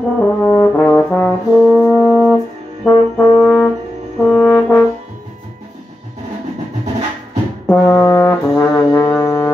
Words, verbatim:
(no speech)